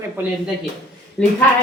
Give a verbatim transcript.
लिखा है